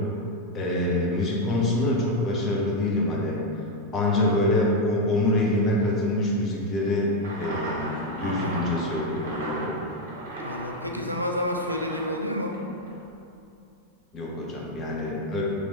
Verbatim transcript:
Eee, müzik konusunda çok başarılı değilim, hani. Anca böyle o omuriliğime kazınmış müzikleri, eee, düzgünce söyleyebiliyorum. Peki zaman zaman söylediğin oluyor mu? Yok hocam, yani ö